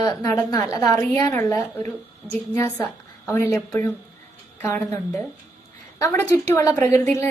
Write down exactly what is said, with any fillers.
നടന്നാൽ അത് അറിയാനുള്ള ഒരു ജിജ്ഞാസ അവനിൽ എപ്പോഴും കാണുന്നുണ്ട്. നമ്മുടെ ചുറ്റുമുള്ള പ്രകൃതിയിൽ